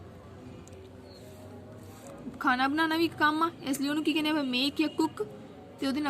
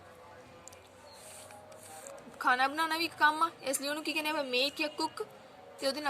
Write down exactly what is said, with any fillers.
ਖਾਣਾ ਬਣਾਉਣਾ ਵੀ ਕੰਮ ਆ, ਇਸ ਲਈ ਉਹਨੂੰ ਕੀ ਕਹਿੰਦੇ ਆ, ਮੇਕ ਜਾਂ ਕੁੱਕ। ਤੇ ਉਹਦੇ ਨਾਲ